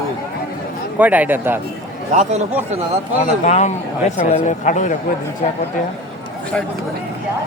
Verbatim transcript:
কয়টা এটার দাঁত? দাঁত হলে পড়ছে না, দাঁত দাম বেচা লাগলে খাটো করে দিচ্ছে।